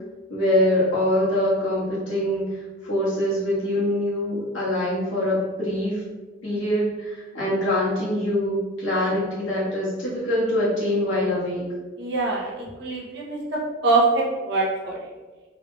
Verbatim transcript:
where all the competing forces within you align for a brief period and granting you clarity that is difficult to attain while awake. Yeah, equilibrium is the perfect word for it.